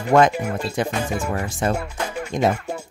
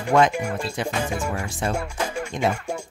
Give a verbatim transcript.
what and what the differences were, so, you know,